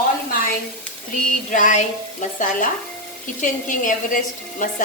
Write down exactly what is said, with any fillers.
all my three dry masala, Kitchen King Everest masala.